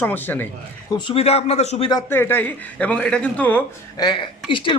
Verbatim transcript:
সমস্যা নেই, খুব সুবিধা, আপনাদের সুবিধার্থে এটাই। এবং এটা কিন্তু স্টিল